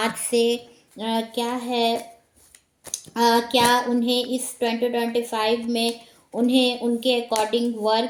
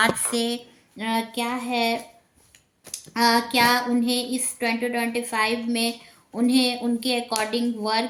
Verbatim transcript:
आज से आ, क्या है आ, क्या उन्हें इस ट्वेंटी ट्वेंटी फाइव में उन्हें उनके अकॉर्डिंग वर्क